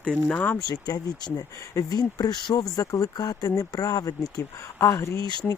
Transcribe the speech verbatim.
нам життя вічне. Він прийшов закликати не праведників, а грішників